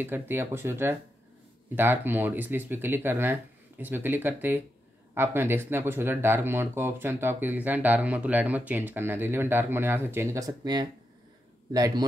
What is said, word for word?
करते ही आपको शो होता है डार्क मोड, इसलिए इस पर क्लिक करना है। इस पर क्लिक करते ही आप यहाँ देख सकते हैं आपको शो होता है डार्क मोड का ऑप्शन। तो आपको क्लिक करना है dark mode to light mode change करना है। तो डार्क मोड यहाँ से चेंज कर सकते हैं लाइट मोड